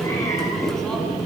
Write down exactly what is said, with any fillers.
(no speech)